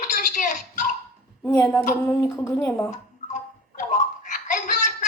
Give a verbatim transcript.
Ktoś jest. Nie, nade mną nikogo nie ma.